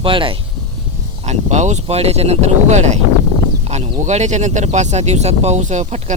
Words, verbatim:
पड आहे आणि पाऊस पडल्याच्या नंतर उघड आहे आणि उघडल्याच्या नंतर पाच सहा दिवसात पाऊस फटका